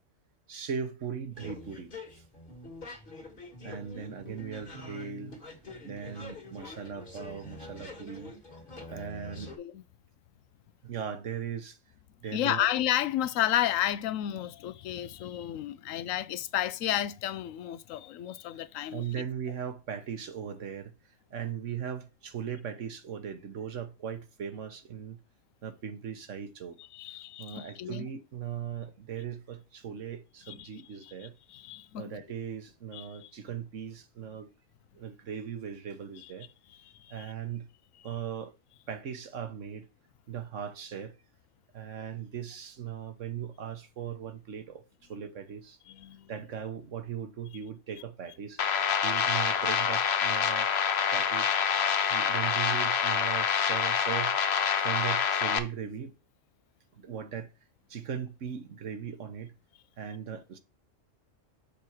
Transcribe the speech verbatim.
Sev puri, dahi puri, and then again we have bhel, then masala pav, masala puri, and Okay. yeah, there is there Yeah, is I like masala item most. Okay, so I like spicy item most of most of the time. and Okay. then we have patties over there, and we have chole patties over there. Those are quite famous in the Pimpri Sai Chowk. Uh, Okay. actually, uh, there is a chole sabji is there. Uh, Okay. that is uh, chicken peas, uh, uh, gravy vegetable is there, and uh, patties are made in the heart shape. And this, uh, when you ask for one plate of chole patties, that guy, what he would do, he would take a patties, he would uh, break that uh, patties, he- then he will uh, serve, serve from that chole gravy, what that chicken pea gravy on it, and the